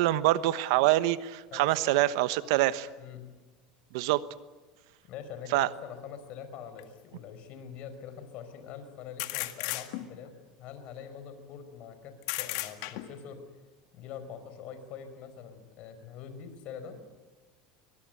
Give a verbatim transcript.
برضه في حوالي خمسة آلاف او ستة آلاف بالظبط. ماشي انا ف... كده خمسة آلاف على العشرين ديت كده خمسة وعشرين ألف، فانا لسه مستقبل عشرة آلاف. هل هلاقي ماذر بورد مع كارت مع بروسيسور جيل أربعتاشر اي خمسة مثلا في الحدود دي في السعر ده؟